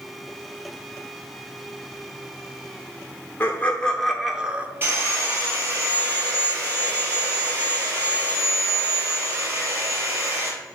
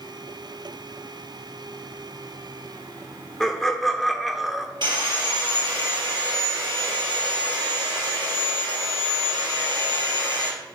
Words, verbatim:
(no speech)